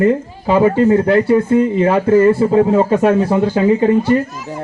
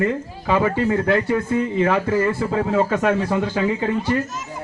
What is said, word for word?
కాబట్టి మీరు దయచేసి ఈ రాత్రి యేసు ప్రభుని ఒక్కసారి మీ సంతోషం అంగీకరించి